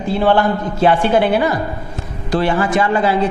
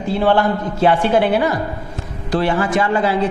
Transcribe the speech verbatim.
तीन वाला हम इक्यासी करेंगे ना, तो यहाँ चार लगाएंगे,